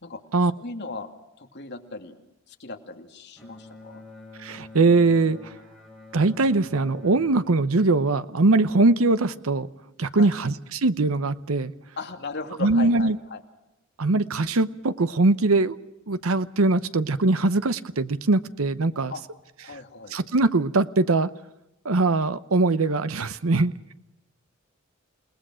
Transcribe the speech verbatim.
なんか、ああ。そういうのは得意だったり、好きだったりしましたか？ええ、大体ですね、あの、音楽の授業はあんまり本気を出すと、逆にはい。恥ずかしいっていうのがあって、あ、なるほど、はいあんまりはいはい。あんまり歌手っぽく本気で歌うっていうのはちょっと逆に恥ずかしくてできなくて、なんか、あ、そはいはい。そつなく歌ってた、ああ、思い出がありますね。